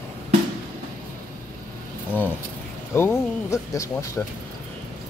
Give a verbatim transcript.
Mm. Oh, look, this wants to